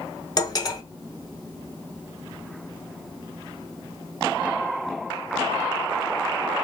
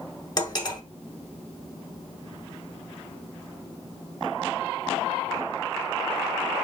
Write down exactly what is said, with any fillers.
(no speech)